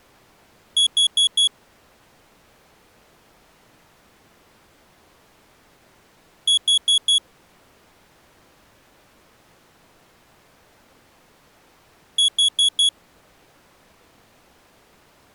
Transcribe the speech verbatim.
(no speech)